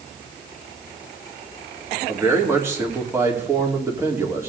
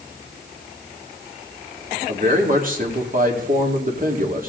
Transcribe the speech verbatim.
A very much simplified form of the pendulus.